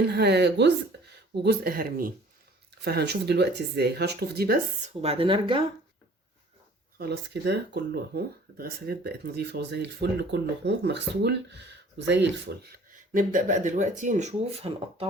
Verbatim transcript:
منها جزء وجزء هرميه، فهنشوف دلوقتي ازاي. هشطف دي بس وبعدين ارجع. خلاص كده كله اهو اتغسلت بقت نظيفه وزي الفل، كله اهو مغسول وزي الفل. نبدا بقى دلوقتي نشوف هنقطعه